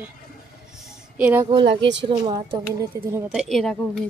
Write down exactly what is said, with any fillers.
এর আগেও লাগিয়েছিল মা, তখন এতে ধনে পাতা এর আগেও হয়েছে।